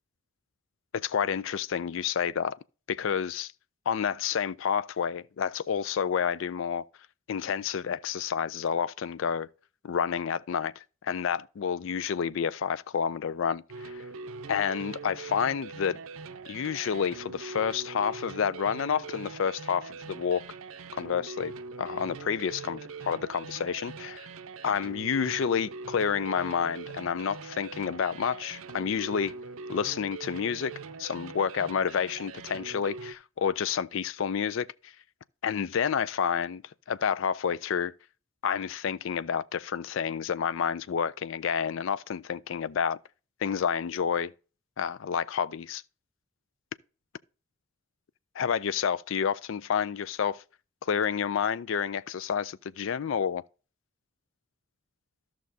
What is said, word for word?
It's quite interesting you say that because on that same pathway, that's also where I do more intensive exercises. I'll often go running at night, and that will usually be a five kilometer run. And I find that usually for the first half of that run, and often the first half of the walk, conversely, uh, on the previous com- part of the conversation, I'm usually clearing my mind and I'm not thinking about much. I'm usually listening to music, some workout motivation potentially, or just some peaceful music. And then I find about halfway through, I'm thinking about different things and my mind's working again, and often thinking about things I enjoy, uh, like hobbies. How about yourself? Do you often find yourself clearing your mind during exercise at the gym, or?